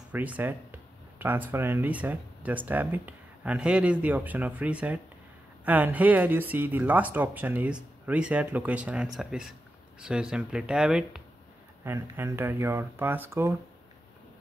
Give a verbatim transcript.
reset, transfer and reset. Just tap it, and here is the option of reset, and here you see the last option is reset location and service. So you simply tap it and enter your passcode.